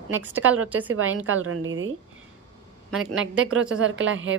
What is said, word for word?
Next colour వచ్చేసి wine colour అండి. ఇది మనకి నెక్ దగ్గర వచ్చేసరికి ఇలా హెవీ